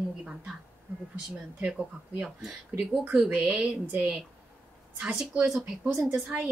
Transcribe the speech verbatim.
종목이 많다라고 보시면 될 것 같고요. 네. 그리고 그 외에 이제 사십구에서 백 퍼센트 사이에